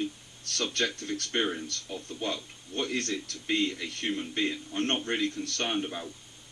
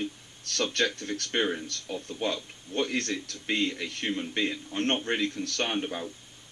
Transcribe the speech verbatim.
subjective experience of the world. What is it to be a human being? I'm not really concerned about